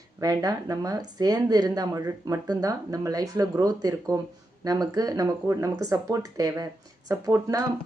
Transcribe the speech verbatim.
வேண்டாம். நம்ம சேர்ந்து இருந்தால் மட்டு மட்டும்தான் நம்ம லைஃப்பில் க்ரோத் இருக்கும். நமக்கு நமக்கு நமக்கு சப்போர்ட் தேவை. சப்போர்ட்னால்